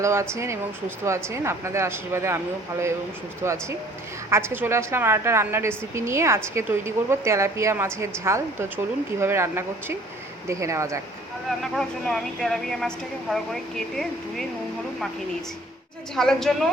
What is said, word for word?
ভালো আছেন এবং সুস্থ আছেন। আপনাদের আশীর্বাদে আমিও ভালো এবং সুস্থ আছি। আজকে চলে আসলাম আর একটা রান্নার রেসিপি নিয়ে। আজকে তৈরি করব তেলাপিয়া মাছের ঝাল। তো চলুন কিভাবে রান্না করছি দেখে নেওয়া যাক। রান্না করার জন্য আমি তেলাপিয়া মাছটাকে ভালো করে কেটে ধুয়ে নুন হলুদ মাখিয়ে নিয়েছি। ঝালের জন্য